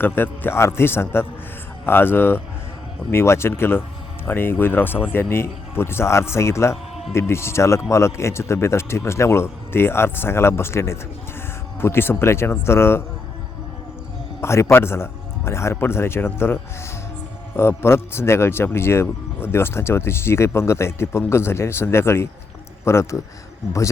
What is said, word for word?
करतात, ते अर्थही सांगतात. आज मी वाचन केलं आणि गोविंदराव सावंत यांनी पोथीचा अर्थ सांगितला. दिंडीचे चालक मालक यांची तब्येत आज ठीक नसल्यामुळं ते अर्थ सांगायला बसले नाहीत. पोथी संपल्याच्यानंतर हरिपाठ झाला आणि हरिपाठ झाल्याच्यानंतर परत संध्याकाळची आपली जे देवस्थानच्या वतीची जी काही पंगत आहे ती पंगत झाली आणि संध्याकाळी परत भजन